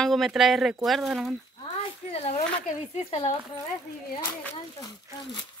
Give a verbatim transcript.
Algo me trae recuerdos, hermano. Ay, sí, de la broma que me hiciste la otra vez y bien, bien alto.